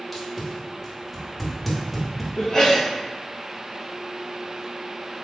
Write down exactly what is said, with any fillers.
(no speech)